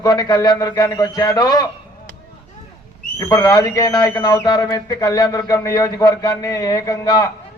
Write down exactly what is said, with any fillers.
కొని కళ్యాణ దుర్గానికి వచ్చాడు. ఇప్పుడు రాజకీయ నాయకుని అవతారం ఎత్తి కళ్యాణ దుర్గం నియోజకవర్గాన్ని ఏకంగా